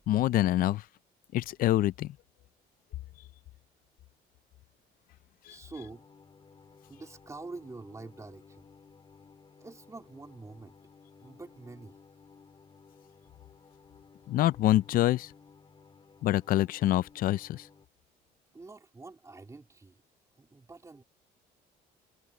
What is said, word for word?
More than enough. It's everything. So, discovering your life direction is not one moment, but many. Not one choice, but a collection of choices. Not one identity, but an